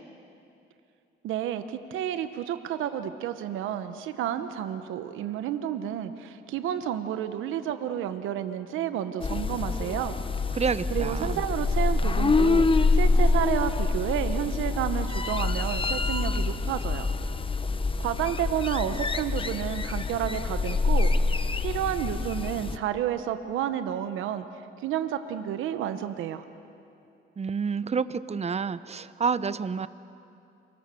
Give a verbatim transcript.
네, 디테일이 부족하다고 느껴지면 시간, 장소, 인물 행동 등 기본 정보를 논리적으로 연결했는지 먼저 점검하세요. 그리고 그래야겠다. 상상으로 채운 부분도 실제 사례와 비교해 현실감을 조정하면 설득력이 높아져요. 과장되거나 어색한 부분은 간결하게 다듬고 필요한 요소는 자료에서 보완해 넣으면 균형 잡힌 글이 완성돼요. 음, 그렇겠구나. 아, 나 정말